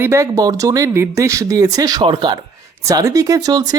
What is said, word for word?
Bag বর্জনের নির্দেশ দিয়েছে সরকার। চারিদিকে চলছে